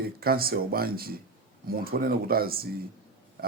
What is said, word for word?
cancel banji munthu onena kuti azi